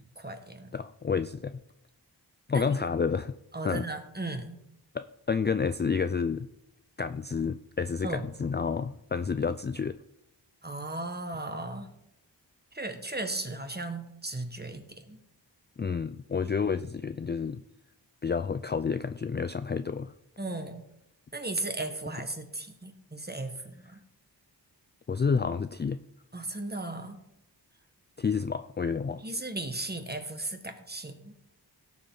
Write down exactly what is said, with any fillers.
快一点。对啊，我也是这样。我刚查的。哦，真的，嗯。N 跟 S 一个是感知 ，S 是感知，嗯、然后 N 是比较直觉。哦，确确实好像直觉一点。嗯，我觉得我也是直觉一点，就是比较会靠自己的感觉，没有想太多。嗯，那你是 F 还是 T？ 你是 F 吗？我是好像是 T。哦，真的、哦。T 是什么？我有点忘了。T 是理性 ，F 是感性。